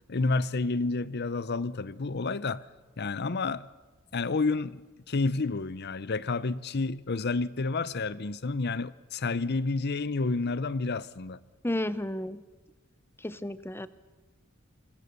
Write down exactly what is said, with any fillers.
Üniversiteye gelince biraz azaldı tabii bu olay da. Yani ama yani oyun keyifli bir oyun yani. Rekabetçi özellikleri varsa eğer bir insanın yani sergileyebileceği en iyi oyunlardan biri aslında. Hı hı. Kesinlikle. Evet.